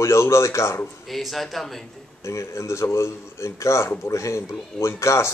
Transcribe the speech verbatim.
Desarrolladura de carro. Exactamente. En, en desarrollo en carro, por ejemplo, o en casa.